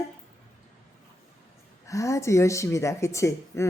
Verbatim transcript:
아주 열심이다. 그치? 응.